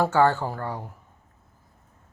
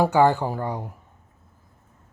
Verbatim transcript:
ร่างกายของเรา